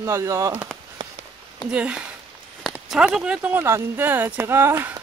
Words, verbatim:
날이라 이제 자주 그랬던 건 아닌데 제가